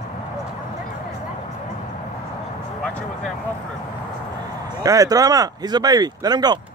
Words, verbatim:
Watch it with that muffler. Go ahead, throw him out. He's a baby. Let him go.